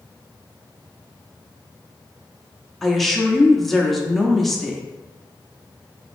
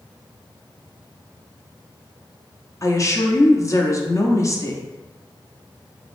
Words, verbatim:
I assure you there is no mistake.